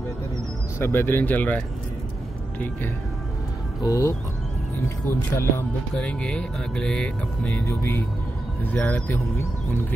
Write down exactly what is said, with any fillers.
सब बेहतरीन चल रहा है, ठीक है। तो इनको इंशाल्लाह हम बुक करेंगे, अगले अपने जो भी ज़ियारतें होंगी उनके